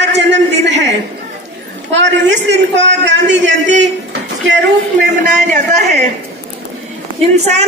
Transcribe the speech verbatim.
आज जन्मदिन है और इस दिन को गांधी जयंती के रूप में मनाया जाता है। इंसान